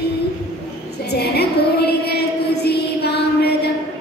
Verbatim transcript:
जनकोटिकल्कु जीवामृतम्